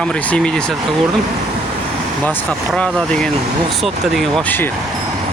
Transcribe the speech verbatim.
Камри семьдесят ка көрдім. Басқа Прада деген, двухсотка деген вообще